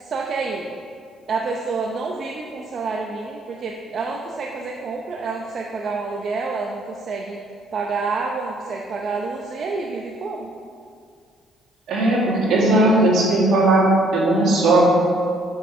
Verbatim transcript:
Só que aí a pessoa não vive com salário mínimo, porque ela não consegue fazer compra, ela não consegue pagar um aluguel, ela não consegue pagar água, não consegue pagar a luz, e aí vive como? É, porque exato, é isso que eu ia falar, eu não só